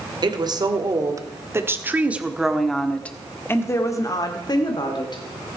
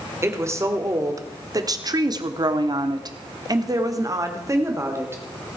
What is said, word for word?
It was so old that trees were growing on it, and there was an odd thing about it.